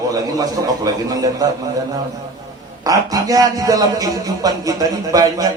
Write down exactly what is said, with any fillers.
lagi masuk apalagi menggana menggana. Artinya di dalam kehidupan kita ini banyak